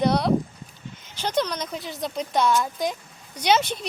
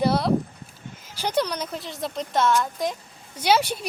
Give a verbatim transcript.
Да? Що ти мене хочеш запитати? Зйомщик